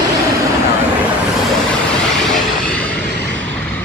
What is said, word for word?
(no speech)